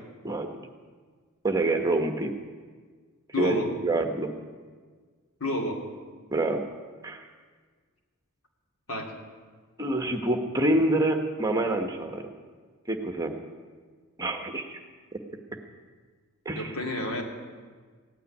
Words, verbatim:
Cosa che rompi? Luogo. Luogo. Bravo. Vai. Lo si può prendere ma mai lanciare. Che cos'è? Si può prendere come...